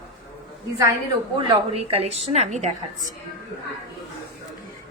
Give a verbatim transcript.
ডিজাইনের ওপর লহরি কালেকশন আমি দেখাচ্ছি।